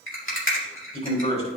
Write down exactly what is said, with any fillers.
He converts